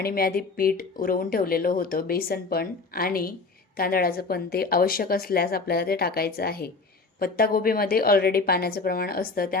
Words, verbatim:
आणि मी आधी पीठ उरवून ठेवलेलं होतं, बेसन पण आणि तांदळाचं पण, ते आवश्यक असल्यास आपल्याला ते टाकायचं आहे. पत्तागोबीमध्ये ऑलरेडी पाण्याचं प्रमाण असतं, त्या